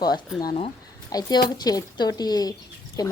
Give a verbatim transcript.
పోస్తున్నాను. అయితే ఒక చేతితోటి